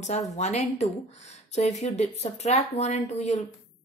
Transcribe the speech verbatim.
are one and two. So if you subtract one and two, you'll